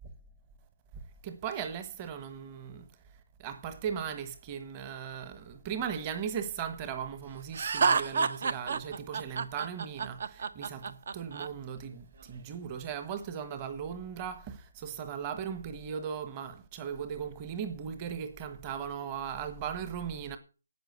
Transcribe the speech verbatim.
Che poi all'estero non... A parte i Maneskin, eh, prima negli anni sessanta eravamo famosissimi a livello musicale, cioè tipo Celentano e Mina, li sa tutto il mondo, ti, ti giuro, cioè a volte sono andata a Londra, sono stata là per un periodo, ma c'avevo dei conquilini bulgari che cantavano a- Albano e Romina.